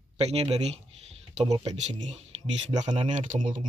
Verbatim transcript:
P-nya dari tombol P di sini. Di sebelah kanannya ada tombol